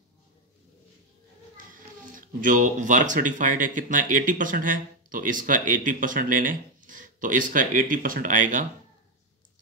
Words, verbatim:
जो work certified है कितना अस्सी परसेंट है, तो इसका अस्सी परसेंट ले लें, तो इसका अस्सी परसेंट आएगा